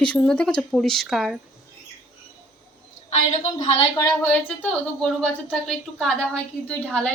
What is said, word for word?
কি সুন্দর দেখেছো, পরিষ্কার। আর এরকম ঢালাই করা হয়েছে তো তো গরু বাছুর থাকলে একটু কাদা হয়, কিন্তু ওই ঢালাই